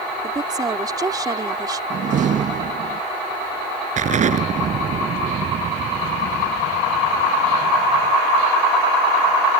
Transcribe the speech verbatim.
The big sail was just shutting up its...